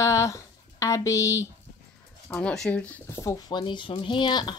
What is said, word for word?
Uh, Abby. I'm not sure who the fourth one is from here. I